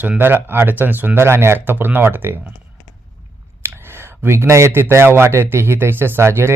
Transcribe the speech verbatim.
सुंदर अडचण सुंदर आणि अर्थपूर्ण वाटते. विघ्न येते तया वाट येते ही तैसे साजेरे